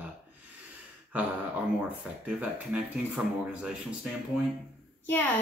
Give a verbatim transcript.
uh, are more effective at connecting from an organizational standpoint? Yeah.